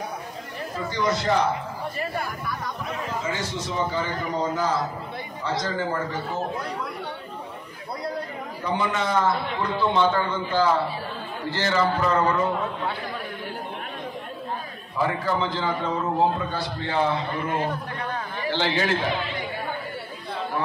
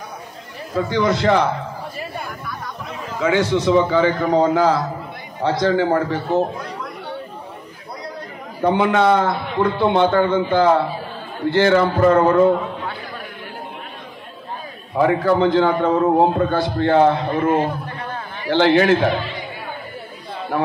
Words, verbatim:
ಪ್ರತಿ ವರ್ಷ ಗಣೇಶೋತ್ಸವ ಕಾರ್ಯಕ್ರಮವನ್ನ ಆಚರಣೆ ಮಾಡಬೇಕು. ತಮ್ಮನ್ನ ಕುರಿತು ಮಾತಾಡಿದಂತ ವಿಜಯರಾಂಪುರವರು, ಹಾರಿಕಾ ಮಂಜುನಾಥ್ ಅವರು, ಓಂ ಪ್ರಕಾಶ್ ಪ್ರಿಯಾ ಅವರು ಎಲ್ಲ ಹೇಳಿದ್ದಾರೆ.